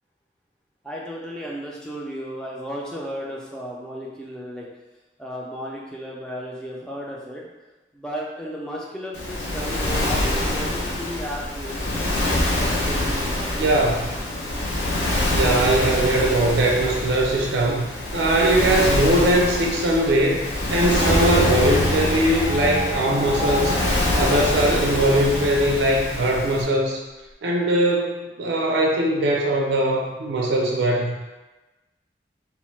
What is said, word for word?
I totally understood you. I've also heard of uh, molecular, like uh, molecular biology. I've heard of it, but in the muscular system, how many key pathways Yeah, yeah, I have heard about that muscular system. Uh, it has more than six hundred, and some are voluntary like arm muscles, others are involuntary like heart muscles, and uh, uh, I think that's all the muscles were.